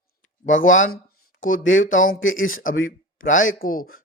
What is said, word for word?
भगवान को देवताओं के इस अभिप्राय को